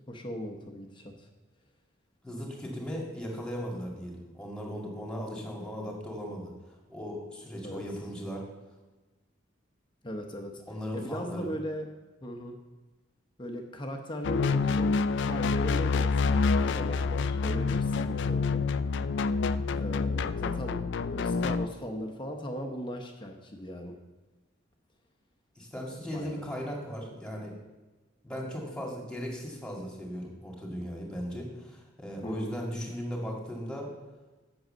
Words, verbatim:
hoş olmadı tabii gidişat. Hızlı tüketimi yakalayamadılar diyelim. Onlar ona alışamadı, ona adapte olamadı. O süreç, evet. O yapımcılar. Evet, evet. Onların e biraz da böyle hı hı, böyle karakterler fanları falan tamamen bundan şikayetçiydi yani. İstemsizce elinde bir kaynak var. Yani ben çok fazla, gereksiz fazla seviyorum Orta Dünya'yı bence. Ee, o yüzden düşündüğümde, baktığımda